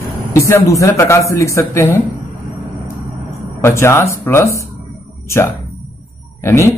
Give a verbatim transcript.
इसे हम दूसरे प्रकार से लिख सकते हैं पचास प्लस चार, यानी